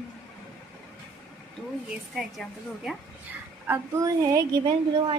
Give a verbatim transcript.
तो ये इसका एग्जाम्पल हो गया। अब है गिवन बिलो आर